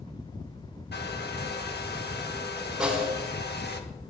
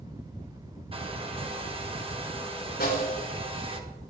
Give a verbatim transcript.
(no speech)